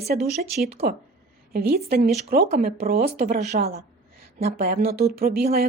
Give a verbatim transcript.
дуже чітко. Відстань між кроками просто вражала. Напевно, тут пробігла